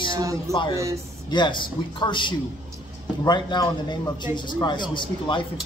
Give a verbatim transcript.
consuming fire. Yes, we curse you right now in the name of Jesus Christ. We speak life into